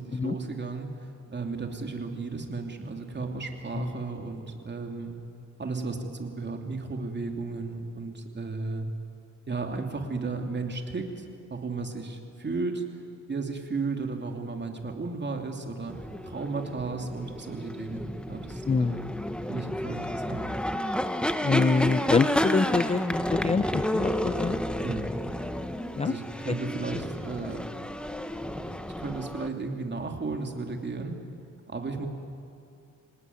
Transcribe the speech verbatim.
losgegangen äh, mit der Psychologie des Menschen, also Körpersprache und ähm, alles, was dazugehört, Mikrobewegungen und äh, ja, einfach wie der Mensch tickt, warum er sich fühlt, wie er sich fühlt oder warum er manchmal unwahr ist oder Traumata und solche Dinge. Ja, das Ja. fand ich einfach interessant. Ähm, kennst du den Person so gern? Also ich Ja? könnte vielleicht, äh, ich könnte das vielleicht irgendwie nachholen, das würde gehen, aber ich muss